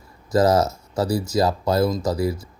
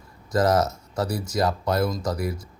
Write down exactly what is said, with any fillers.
যারা তাদের যে আপ্যায়ন, তাদের